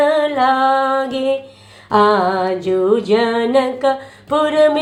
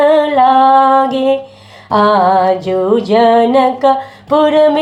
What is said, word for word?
लागे। आजो जनकपुर में